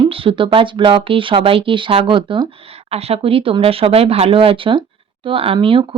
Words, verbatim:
সুতোপাঁচ ব্লগে সবাইকে স্বাগত। আশা করি তোমরা সবাই ভালো আছো। তো আমিও খুব